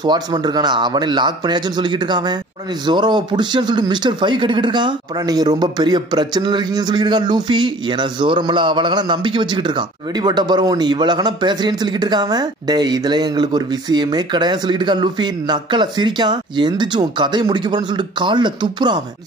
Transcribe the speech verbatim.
Swordsman இருக்கான அவனை lock பண்ணியாச்சுன்னு சொல்லிக்கிட்டு இருக்கான். அவன் நீ ஜோரோவை புடிச்சேன்னு சொல்லிட்டு மிஸ்டர் ஃபைவ் கட்டிக்கிட்டு இருக்கான். அப்புறம் நீங்க ரொம்ப பெரிய பிரச்சனைல இருக்கீங்கன்னு சொல்லிக்கிட்டு இருக்கான் லூஃபி. ஏன்னா ஜோரோ மேல அவளகான நம்பிக்கை வச்சுக்கிட்டு இருக்கான். வெடிபட்ட பருவம் நீ இவளகான பேசுறேன்னு சொல்லிக்கிட்டு இருக்கான். டே இதுல எங்களுக்கு ஒரு விஷயமே கிடையாது சொல்லிட்டு இருக்கான் லூஃபி. நக்கல சிரிக்கான். எந்திரிச்சு உன் கதையை முடிக்க போறேன்னு சொல்லிட்டு கால்ல துப்புறான்.